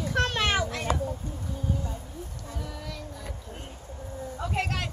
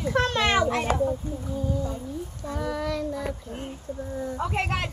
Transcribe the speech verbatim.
Come out. Okay, guys.